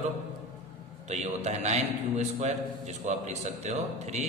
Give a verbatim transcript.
तो ये होता है नाइन क्यू स्क्वायर, जिसको आप लिख सकते हो थ्री